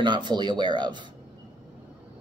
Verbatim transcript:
not fully aware of.